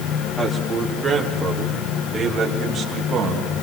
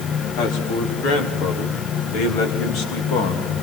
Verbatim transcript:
As for the grandfather, they let him sleep on.